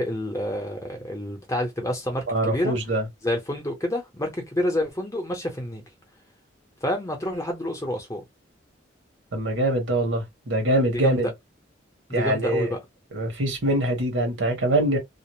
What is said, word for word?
ال- آه، البتاعة دي بتبقى اصلا مركب كبيرة معرفوش ده. زي الفندق كده، مركب كبيرة زي الفندق ماشية في النيل، فاهم؟ هتروح لحد الأقصر وأسوان. طب ما جامد ده والله، ده جامد دي جامد. جامدة، دي جامدة قوي يعني بقى. مفيش منها دي، ده انت كمان